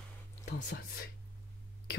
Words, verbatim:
炭酸水。